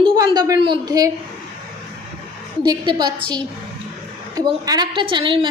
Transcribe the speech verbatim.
বন্ধু বান্ধবের মধ্যে দেখতে পাচ্ছি এবং আর একটা চ্যানেল